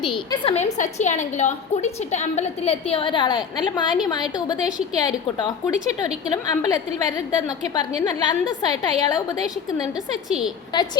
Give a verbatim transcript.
അതേസമയം സച്ചിയാണെങ്കിലോ കുടിച്ചിട്ട് അമ്പലത്തിലെത്തിയ ഒരാളെ നല്ല മാന്യമായിട്ട് ഉപദേശിക്കായിരിക്കും കേട്ടോ. കുടിച്ചിട്ട് ഒരിക്കലും അമ്പലത്തിൽ വരരുതെന്നൊക്കെ പറഞ്ഞ് നല്ല അന്തസ്സായിട്ട് അയാളെ ഉപദേശിക്കുന്നുണ്ട് സച്ചി. സച്ചി